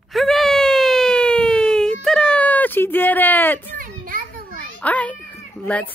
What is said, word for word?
Hooray! Ta-da! She did it! Let's do another one. All right, let's